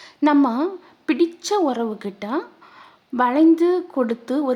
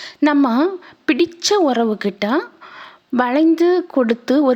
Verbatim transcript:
நம்ம பிடிச்ச உறவுக்கிட்ட வளைந்து கொடுத்து ஒரு